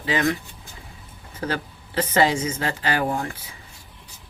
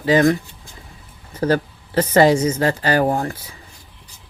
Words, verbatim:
them to the, the sizes that I want.